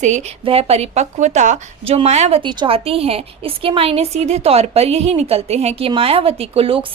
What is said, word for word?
से वह परिपक्वता जो मायावती चाहती हैं, इसके मायने सीधे तौर पर यही निकलते हैं कि मायावती को लोग